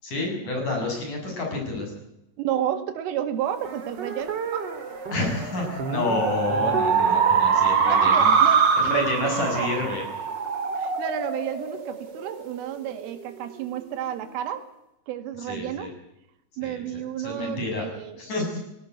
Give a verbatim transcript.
Sí, ¿verdad? Los quinientos capítulos. No, ¿usted cree que yo fui boba? Me conté el relleno. No, no, no, como así el relleno. El relleno hasta sirve. No, no, no, me vi algunos capítulos. Uno donde eh, Kakashi muestra la cara, que eso es sí, relleno. Sí. Me sí, vi uno. Eso es mentira. De...